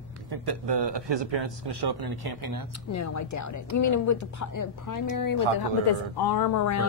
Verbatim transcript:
You think that the, his appearance is going to show up in any campaign ads? No, I doubt it. You mean no. with the primary, with, the, with his arm around